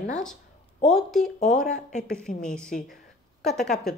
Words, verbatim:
ένας ό,τι ώρα επιθυμήσει. Κατά κάποιο